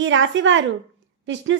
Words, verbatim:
ఈ రాశివారు విష్ణు